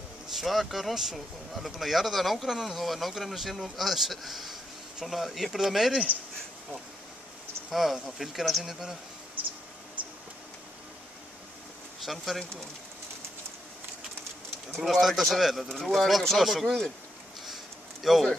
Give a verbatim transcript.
svaka hross og hann er búinn að jarða nágrannan þó að nágrannin sé nú aðeins svona íburða meiri. Ha, þá fylgir hann sinni bara sannfæringu og trúar standa sig vel. Þetta er líka flott hross og... Jó,